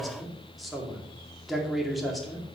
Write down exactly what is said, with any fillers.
Estimate, somewhat. Decorator's estimate.